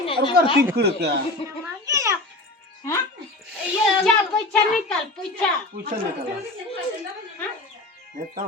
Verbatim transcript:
तीन कुड़का हां ये जा पोछा निकाल पोछा पोछा निकाल हां